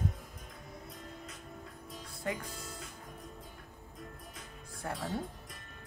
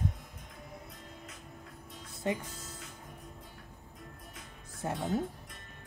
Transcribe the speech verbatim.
six, seven,